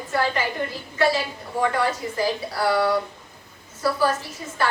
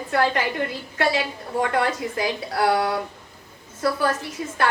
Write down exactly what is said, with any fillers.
So I'll try to recollect what all she said. Uh, so firstly, she started